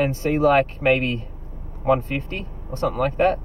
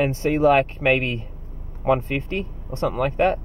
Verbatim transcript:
and see like maybe one fifty or something like that.